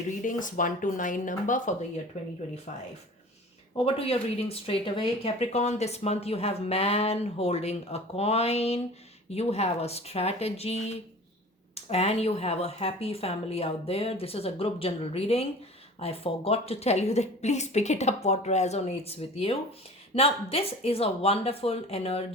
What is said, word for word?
readings one to nine number for the year twenty twenty-five. Over to your reading straight away. Capricorn, this month you have man holding a coin, you have a strategy, and you have a happy family out there. This is a group general reading. I forgot to tell you that please pick it up what resonates with you. Now, this is a wonderful energy